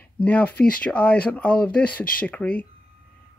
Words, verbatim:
Now feast your eyes on all of this, said Shikri.